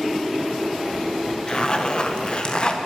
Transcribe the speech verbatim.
(no speech)